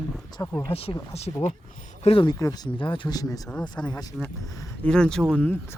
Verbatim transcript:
참고하시고 하시고 그래도 미끄럽습니다. 조심해서 산행하시면 이런 좋은